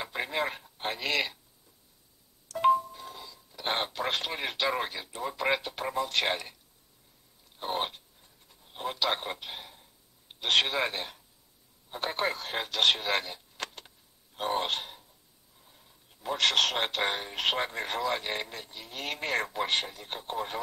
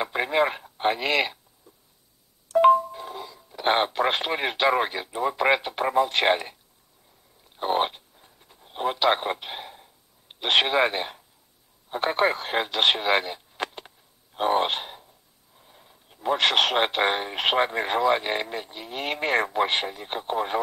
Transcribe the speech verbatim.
Например, они э, проснулись в дороге, но вы про это промолчали. Вот. Вот так вот. До свидания. А какой до свидания? Вот. Больше это, с вами желания иметь не, не имею больше никакого желания.